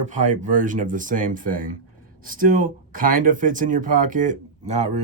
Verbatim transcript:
pipe version of the same thing. Still kind of fits in your pocket, not really.